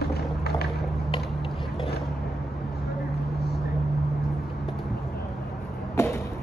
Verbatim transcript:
(no speech)